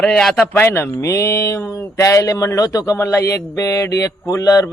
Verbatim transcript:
अरे आता पाय ना, मी त्याला म्हणलो होतो का मला एक बेड, एक कूलर